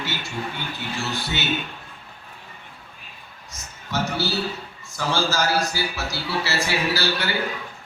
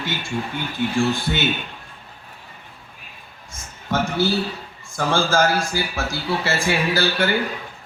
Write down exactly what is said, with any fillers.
छोटी छोटी चीजों से। पत्नी समझदारी से पति को कैसे हैंडल करे,